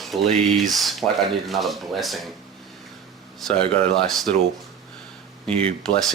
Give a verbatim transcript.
Please, like I need another blessing. So I got a nice little new blessing.